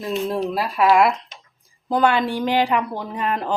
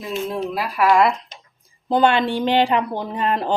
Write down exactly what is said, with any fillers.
หนึ่งหนึ่งนะคะเมื่อวานนี้แม่ทำผลงานอ